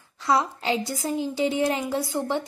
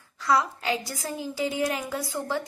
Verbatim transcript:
हा ॲडजसंट interior angle सोबत